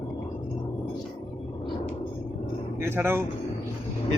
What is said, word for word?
এছাড়াও